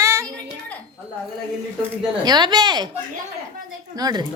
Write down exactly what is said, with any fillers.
ಯಾವ ಬೇ ನೋಡ್ರಿ